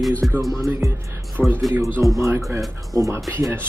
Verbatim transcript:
Years ago, my nigga, first video was on Minecraft on my P S